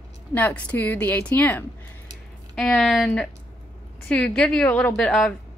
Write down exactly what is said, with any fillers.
next to the A T M. And to give you a little bit of